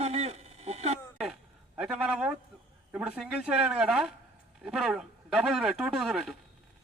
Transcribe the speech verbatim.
అయితే మనము ఇప్పుడు సింగిల్ షేర్ అని కదా, ఇప్పుడు డబుల్ టూ టూ పెట్టు.